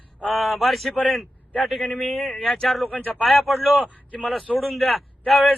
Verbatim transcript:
बार्शीपर्यंत त्या ठिकाणी मी या चार लोकांच्या पाया पडलो की मला सोडून द्या. त्यावेळेस